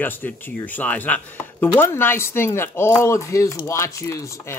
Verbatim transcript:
adjust it to your size. Now, the one nice thing that all of his watches and